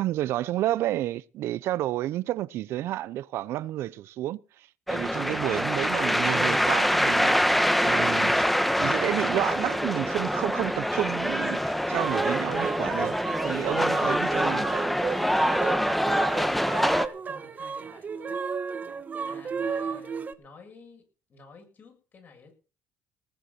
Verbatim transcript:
Rồi giỏi trong lớp ấy để trao đổi nhưng chắc là chỉ giới hạn được khoảng năm người trở xuống. Tại vì trong cái buổi hôm đấy thì mình sẽ bị loạn bắt mình không không không tập trung sau buổi hôm quả này. nói nói trước cái này ấy,